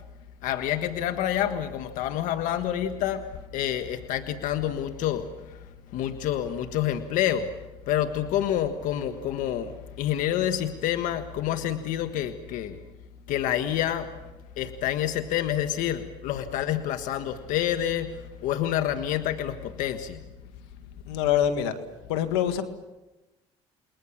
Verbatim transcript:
habría que tirar para allá porque como estábamos hablando ahorita, eh, están quitando mucho, mucho, muchos empleos. Pero tú como, como, como ingeniero de sistema, ¿cómo has sentido que, que, que la I A está en ese tema? Es decir, ¿los está desplazando ustedes o es una herramienta que los potencia? No, la verdad, mira, por ejemplo, usa